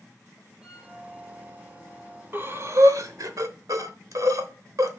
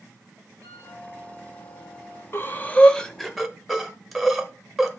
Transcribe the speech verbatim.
(no speech)